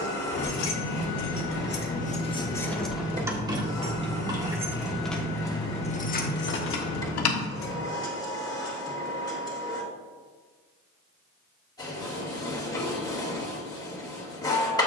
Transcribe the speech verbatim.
(no speech)